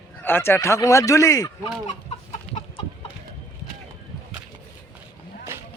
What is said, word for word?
আচ্ছা ঠাকুমার ঝুলি।